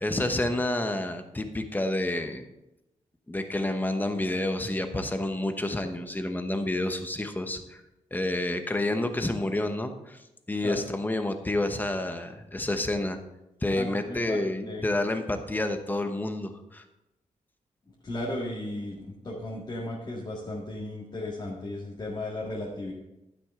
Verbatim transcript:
Esa escena típica de, de que le mandan videos y ya pasaron muchos años y le mandan videos a sus hijos eh, creyendo que se murió, ¿no? Y Claro, está muy emotiva esa, esa escena. Te claro, mete, te da totalmente. la empatía de todo el mundo. Claro, y toca un tema que es bastante interesante y es el tema de la relatividad.